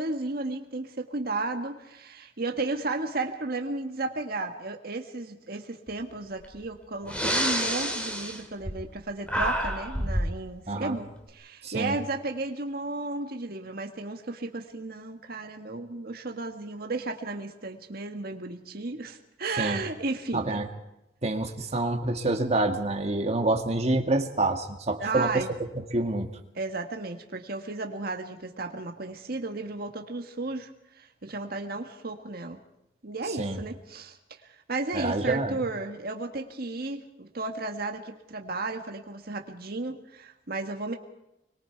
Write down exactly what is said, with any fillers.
ali que tem que ser cuidado. E eu tenho, sabe, um sério problema em me desapegar. Eu, esses, esses tempos aqui, eu coloquei um monte de livro que eu levei para fazer troca, né, na, em sebo. Uhum. E aí eu desapeguei de um monte de livro, mas tem uns que eu fico assim, não, cara, meu, meu xodozinho, vou deixar aqui na minha estante mesmo, bem bonitinhos. Sim. Enfim. Ah, tem, tem uns que são preciosidades, né? E eu não gosto nem de emprestar, assim, só porque é uma pessoa que eu confio muito. Exatamente, porque eu fiz a burrada de emprestar para uma conhecida, o livro voltou tudo sujo. Eu tinha vontade de dar um soco nela. E é Sim. isso, né? Mas é, é isso, Arthur. É. Eu vou ter que ir. Estou atrasada aqui pro trabalho. Eu falei com você rapidinho. Mas eu vou me